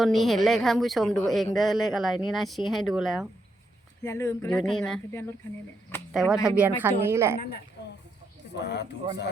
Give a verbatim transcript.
ต้นนี้เห็นเลขท่านผู้ชมดูเองเด้อเลขอะไรนี่นะชี้ให้ดูแล้วอย่าลืมอยู่นี่นะทะเบียนรถคันนี้แหละแต่ว่าทะเบียนคันนี้แหละ